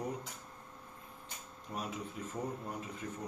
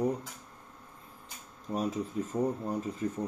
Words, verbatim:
one, two, three, four, one, two, three, four.